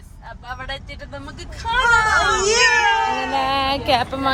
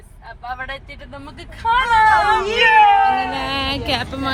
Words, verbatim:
അപ്പൊ അവിടെ എത്തിയിട്ട് നമുക്ക് കാണാം. ക്യാപ്പ്